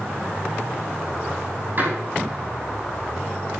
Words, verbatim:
(no speech)